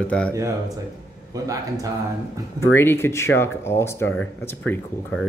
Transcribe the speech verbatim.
with that. Yeah, it's like went back in time. Brady Tkachuk All-Star. That's a pretty cool card.